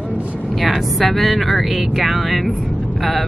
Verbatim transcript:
Yeah, seven or eight gallons of